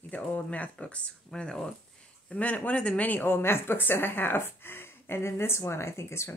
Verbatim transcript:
the old math books. One of the old, the one of the many old math books that I have. And then this one I think is from